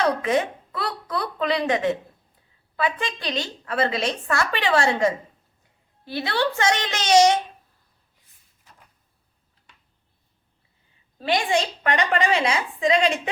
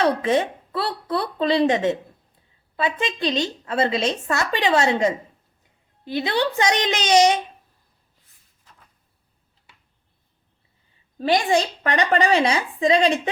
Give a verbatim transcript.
ராஜாவுக்கு கூ கூ குளிர்ந்தது. பச்சைக்கிளி அவர்களை சாப்பிட வாருங்கள். இதுவும் சரியில்லையே. மேசை படபடவென சிறகடித்து